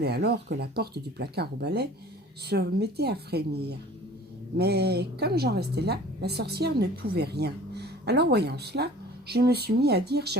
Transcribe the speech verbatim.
Et alors que la porte du placard au balai se mettait à frémir. Mais comme j'en restais là, la sorcière ne pouvait rien. Alors voyant cela, je me suis mis à dire